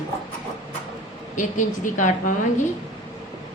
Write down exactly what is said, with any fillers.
ਇੱਕ ਇੰਚ ਦੀ ਕਾਟ ਪਾਵਾਂਗੀ